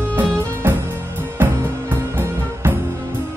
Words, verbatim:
(no speech)